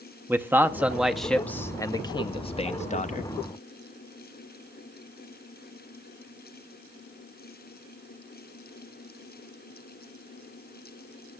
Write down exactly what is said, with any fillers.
With thoughts on white ships and the king of Spain's daughter.